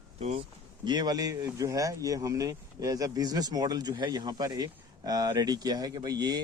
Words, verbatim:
तो ये वाली जो है ये हमने एज अ बिजनेस मॉडल जो है यहाँ पर एक रेडी किया है कि भाई ये